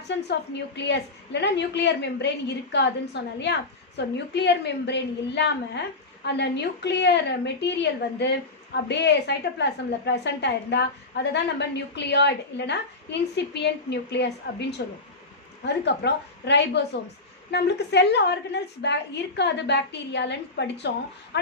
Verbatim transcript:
absence of nucleus இல்லனா nuclear membrane இருக்காதுன்னு சொன்னேன் இல்லையா. ஸோ nuclear membrane இல்லாமல் அந்த நியூக்ளியர் மெட்டீரியல் வந்து அப்படியே சைட்டோபிளாசமில் ப்ரெசென்ட் ஆயிருந்தா அதை தான் நம்ம நியூக்ளியாய்டு இல்லைனா இன்சிபியன்ட் நியூக்ளியஸ் அப்படின்னு சொல்லுவோம். அதுக்கப்புறம் ரைபோசோம்ஸ். நம்மளுக்கு செல் ஆர்கனல்ஸ் பே இருக்காது பாக்டீரியாலன்னு படித்தோம்.